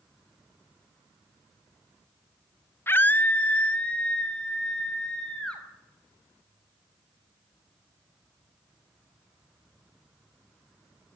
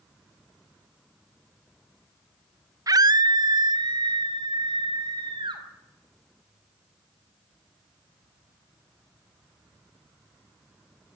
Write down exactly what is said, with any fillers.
(no speech)